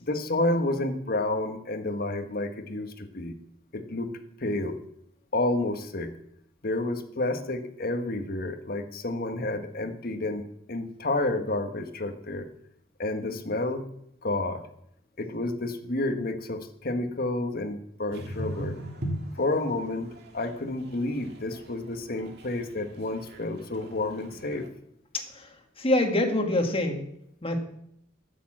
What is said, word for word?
The soil wasn't brown and alive like it used to be. It looked pale, almost sick. There was plastic everywhere, like someone had emptied an entire garbage truck there. And the smell, God, it was this weird mix of chemicals and burnt rubber. For a moment, I couldn't believe this was the same place that once felt so warm and safe. See, I get what you're saying. My